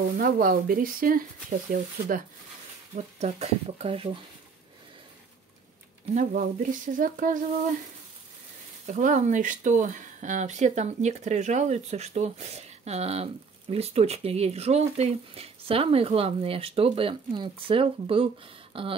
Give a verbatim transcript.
На Вайлдберрисе. Сейчас я вот сюда вот так покажу. На Вайлдберрисе заказывала. Главное, что э, все там некоторые жалуются, что э, листочки есть желтые. Самое главное, чтобы цел был